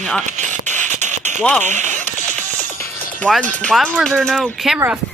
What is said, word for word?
Uh, whoa. Why, why were there no camera